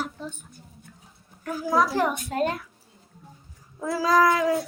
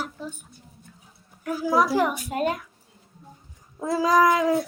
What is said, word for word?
Ne yapıyoruz? Ne yapıyoruz söyle. Bunlar